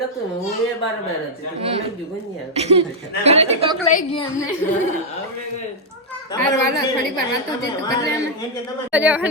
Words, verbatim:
હું એ બારબર હતી તો લઈ ગયું ગુનિયા ઘરેથી કોક લઈ ગયો ને આવડે ગઈ હાર વાલા થોડી વાર વાતો જે તો કરે ને